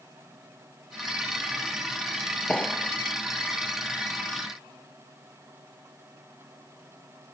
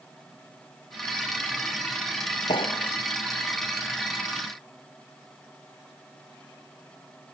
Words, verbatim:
(no speech)